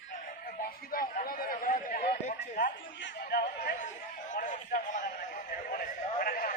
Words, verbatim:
দেখছে